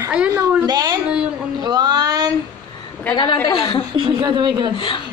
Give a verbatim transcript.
Ayun, nahulog na yung... Then, one... Teka lang, teka lang. Oh my God, oh my God.